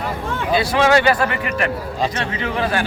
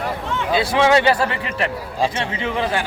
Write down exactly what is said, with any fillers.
এই সময় ভাই বেচা বিক্রির টাইম, আচ্ছা ভিডিও করা যায়